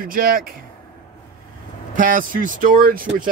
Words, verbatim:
jack, pass-through storage, which